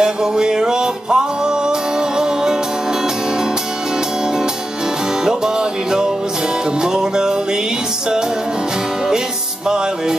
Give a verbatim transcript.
Whenever we're apart, nobody knows if the Mona Lisa is smiling.